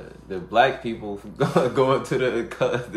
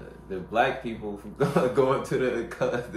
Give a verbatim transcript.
the black people go, go up to the